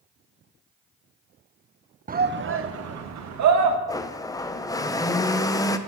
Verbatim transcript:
(no speech)